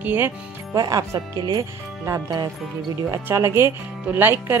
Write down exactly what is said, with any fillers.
की है वह आप सबके लिए लाभदायक होगी। वीडियो अच्छा लगे तो लाइक करें।